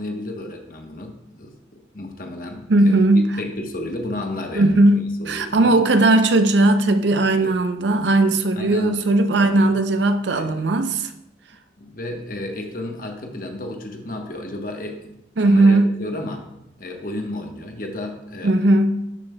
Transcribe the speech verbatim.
Anlayabilir öğretmen bunu. Muhtemelen Hı e, hı. bir tek bir soruyla bunu anlar Hı yani hı. kimin Ama o sorduğunu. kadar çocuğa tabii aynı anda aynı Aynı soruyu anda sorup aynı anda sormuyor. cevap da Evet. alamaz. Ve e, ekranın arka planında o çocuk ne yapıyor? Acaba e, Hı hı. kameraya bakıyor ama e, oyun mu oynuyor? Ya da Hı e, hı.